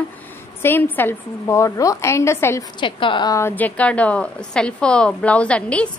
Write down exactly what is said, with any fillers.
Same self border and self చెక్క జెక్కర్డ్ self blouse అండి.